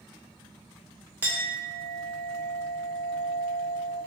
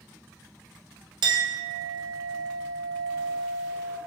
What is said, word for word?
(no speech)